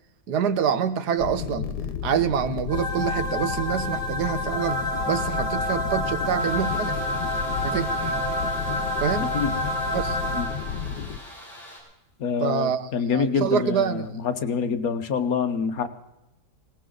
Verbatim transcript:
انما انت لو عملت حاجه اصلا عادي مع موجوده في كل حته، بس الناس محتاجاها فعلا، بس حطيت فيها التاتش بتاعك المختلف هتنجح. فاهم؟ اكيد. بس أكيد. آه، كان جميل فان شاء جدا. الله كده يعني. محادثه جميله جدا، وان شاء الله نحقق